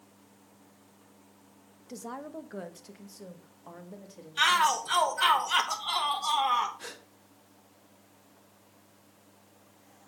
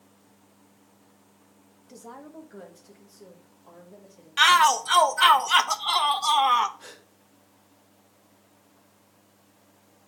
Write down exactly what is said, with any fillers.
Desirable goods to consume are limited in... Ow! Ow! Ow! Ow! Ow! Ow!